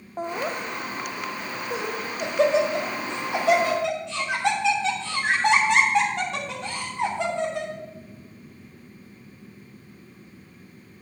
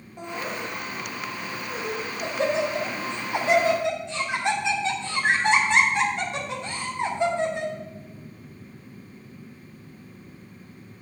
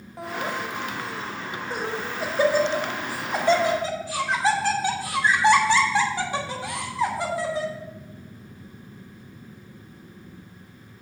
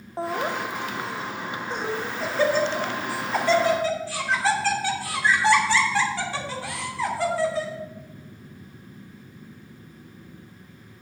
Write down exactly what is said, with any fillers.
(no speech)